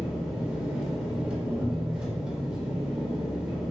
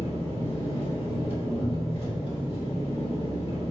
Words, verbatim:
(no speech)